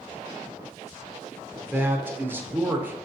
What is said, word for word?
That is your